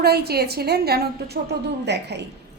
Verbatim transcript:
পুরাই চেয়েছিলেন যেন একটু ছোট দুল দেখাই।